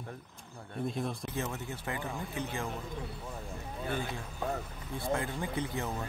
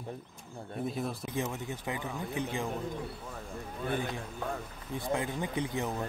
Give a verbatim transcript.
ये देखिए दोस्तों क्या हुआ, देखिए स्पाइडर ने किल किया हुआ, ये देखिए ये स्पाइडर ने किल किया हुआ।